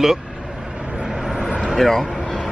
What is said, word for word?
look, you know.